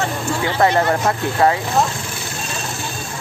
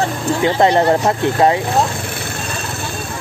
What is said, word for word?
phía tay là gọi là phát chỉ cái